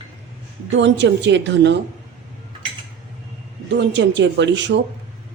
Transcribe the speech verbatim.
दोन चमचे धन, दोन चमचे बडीशोप,